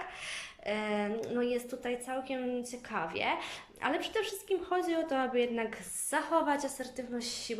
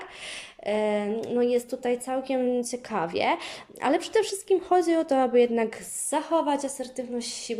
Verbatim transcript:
No jest tutaj całkiem ciekawie, ale przede wszystkim chodzi o to, aby jednak zachować asertywność siły